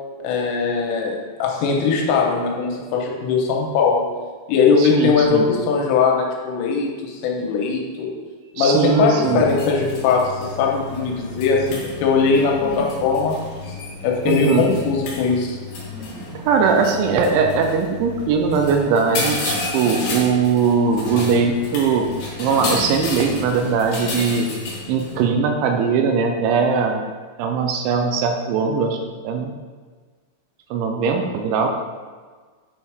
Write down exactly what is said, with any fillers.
é, assim, entre estados, né? Como se fosse o Rio São Paulo. E aí eu vejo que tem umas opções lá, né? Tipo leito, semi-leito. Mas sim, tem quais diferenças de fato, sabe me dizer, assim, porque eu olhei na plataforma, eu fiquei meio confuso com isso. Cara, assim, é, é, é bem tranquilo, na verdade. Tipo, o, o leito, vamos lá, o semi-leito, na verdade, ele inclina a cadeira, né, até, até uma, um certo ângulo, acho que é noventa graus.